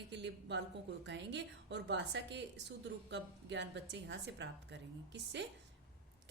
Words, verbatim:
के लिए बालकों को कहेंगे और भाषा के शुद्ध रूप का ज्ञान बच्चे यहाँ से प्राप्त करेंगे। किससे?